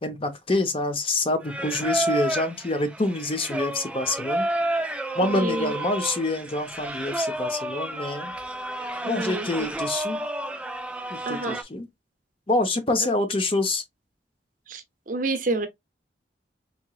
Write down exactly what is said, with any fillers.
impacté, ça, ça a beaucoup joué sur les gens qui avaient tout misé sur le F C Barcelone. Moi-même Oui. également, je suis un grand fan du F C Barcelone, mais bon, j'étais déçu. J'étais Mhm. déçu. Bon, je suis passé à autre chose. Oui, c'est vrai.